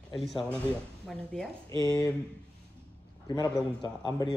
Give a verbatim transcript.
Elisa, buenos días. Buenos días. Eh, primera pregunta, ¿han venido